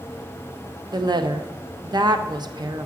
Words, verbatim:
The letter. That was paramount.